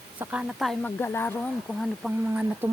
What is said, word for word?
Saka na tayo maggala ron kung ano pang mga natum